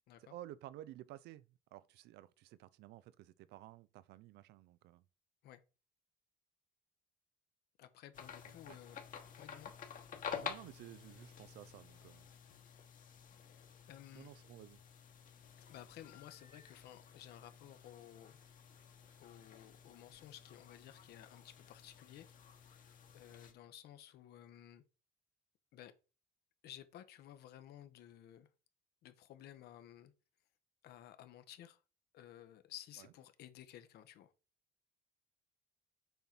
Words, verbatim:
C'est: D'accord. «Oh le Père Noël il est passé!» alors que tu sais alors que tu sais pertinemment en fait que c'est tes parents, ta famille machin donc heu Ouais. Après pour le coup, heu ouais dis-moi? Non, non mais c'est j'ai juste pensé à ça donc heu Non, Hem non, c'est bon vas-y. bah, après moi c'est vrai que enfin, j'ai un rapport au au au mensonge qui on va dire qui est un petit peu particulier, heu, dans le sens où, hem, beh, j'ai pas tu vois vraiment de de problème à, mmh, à à mentir, heu, si c'est Ouais. pour aider quelqu'un, tu vois?